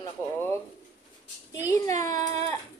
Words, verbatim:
Ako og tina.